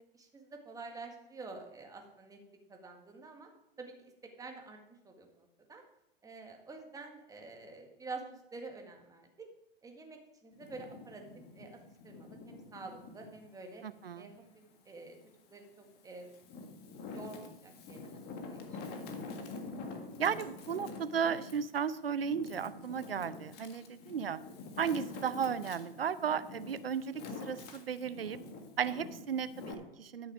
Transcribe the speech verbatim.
İşimizi de kolaylaştırıyor, eee, aslında netlik kazandığında ama tabii ki istekler de artmış oluyor bu noktada. Eee, o yüzden, eee, biraz süslere önem verdik. Eee, yemek için de böyle aperatif, eee, atıştırmalık hem sağlıklı hem Hı böyle, hı. eee, hafif, eee, çocukları çok, eee, yormayacak şeyler yapmayı düşündük. Yani, bu noktada şimdi sen söyleyince aklıma geldi. Hani, dedin ya, hangisi daha önemli? Galiba, eee, bir öncelik sırası belirleyip, hani, hepsini tabii kişinin